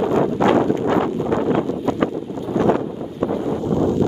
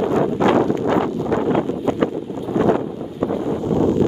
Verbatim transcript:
(no speech)